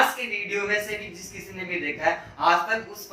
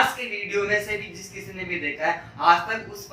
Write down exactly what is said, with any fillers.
आज के वीडियो में से भी जिस किसी ने भी देखा है आज तक उस